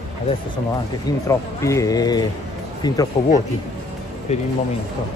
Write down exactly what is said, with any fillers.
adesso sono anche fin troppi e fin troppo vuoti per il momento.